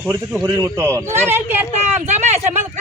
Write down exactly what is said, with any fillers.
হরি তো হরির মতন